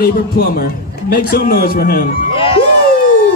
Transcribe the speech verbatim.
Neighbor plumber. Make some noise for him.